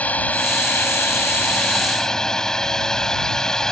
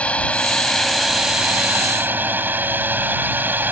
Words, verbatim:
(no speech)